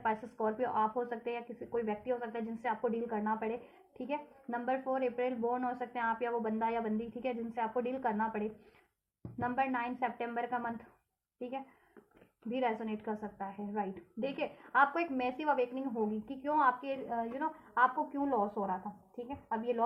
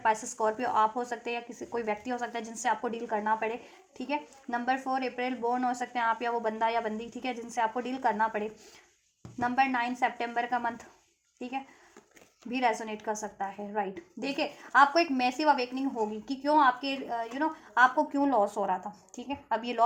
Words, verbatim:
Pisces Scorpio आप हो सकते हैं या किसी कोई व्यक्ति हो सकता है जिनसे आपको डील करना पड़े, ठीक है। नंबर फोर अप्रैल बोर्न हो सकते हैं आप या वो बंदा या बंदी, ठीक है, जिनसे आपको डील करना पड़े। नंबर नाइन सितंबर का मंथ, ठीक है, भी रेजोनेट कर सकता है, राइट। देखिए आपको एक मैसिव अवेकनिंग होगी कि क्यों आपके यू नो आपको क्यों लॉस हो रहा था, ठीक है। अब ये